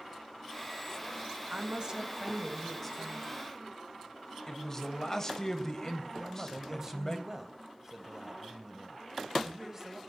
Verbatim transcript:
I must have failed, he explained. It was the last day of the inquest. Well, mother, it's very well, said the lad.